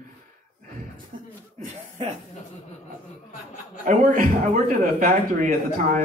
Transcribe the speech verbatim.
I work. I worked at a factory at the time.